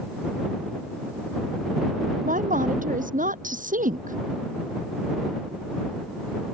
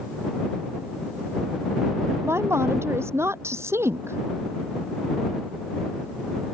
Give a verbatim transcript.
My monitor is not to sync.